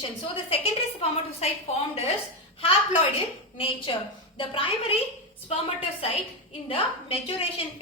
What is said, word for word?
So the secondary spermatocyte formed is haploid in nature. The primary spermatocyte in the maturation